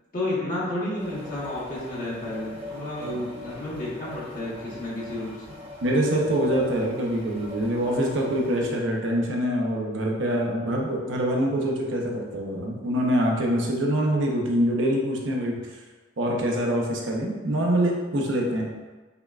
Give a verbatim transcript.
तो इतना थोड़ी इंसान ऑफिस में रहता है, मतलब हमें देखना पड़ता है किसी ना किसी रूप से। मेरे साथ तो हो जाता है कभी कभी, जैसे ऑफिस का कोई प्रेशर है, टेंशन है, और घर पे आ- घर घर वालों को सोचो कैसा लगता होगा। उन्होंने आके मुझसे जो नॉर्मली रूटीन जो डेली पूछते हैं, भाई और कैसा रहा ऑफिस का दिन, नॉर्मली पूछ लेते हैं।